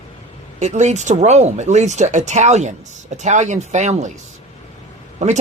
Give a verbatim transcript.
It leads to Rome. It leads to Italians, Italian families.